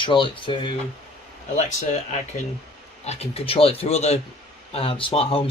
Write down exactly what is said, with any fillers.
control it through Alexa. I can I can control it through other um, smart homes